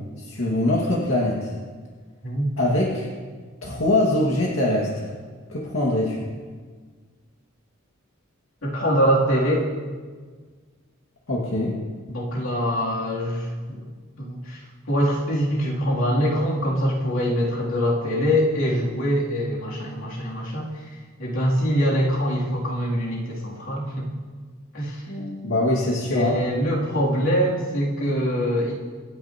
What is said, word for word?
sur une autre planète Mhm. avec trois objets terrestres, que prendrais-tu? Je prendrai la télé. Ok, Donc là, je- pour être spécifique, je vais prendre un écran, comme ça je pourrais y mettre de la télé et jouer et machin et machin et machin. Et bien, s'il y a l'écran, il faut quand même l'unité centrale. bah oui, c'est sûr, hein. Et le problème, c'est que